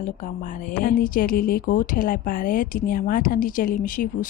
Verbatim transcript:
လို့ကောင်းပါတယ်ထန်တီဂျယ်လီလေးကိုထည့်လိုက်ပါတယ်ဒီနေရာမှာထန်တီဂျယ်လီမရှိဘူး